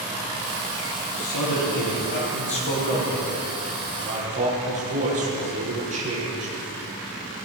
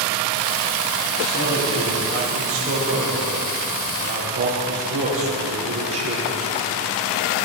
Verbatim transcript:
Salvatore capisco la forte forza che ricevo